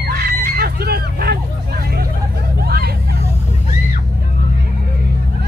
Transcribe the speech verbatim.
Hast du das?